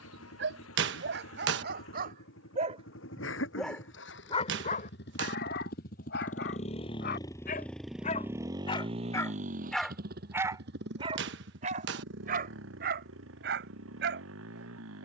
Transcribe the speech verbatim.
(no speech)